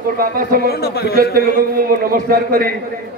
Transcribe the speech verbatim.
बाबा समस्त पूज्य लोक को नमस्कार करी